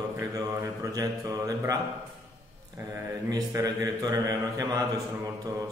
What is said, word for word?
Credo nel progetto del B R A, eh, il mister e il direttore mi hanno chiamato e sono molto